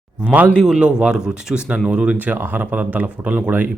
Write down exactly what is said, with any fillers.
మాల్దీవుల్లో వారు రుచి చూసిన నోరూరించే ఆహార పదార్థాల ఫోటోలను కూడా